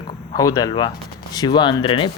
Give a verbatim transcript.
ಹೌದಲ್ವಾ? ಶಿವ ಅಂದ್ರೇ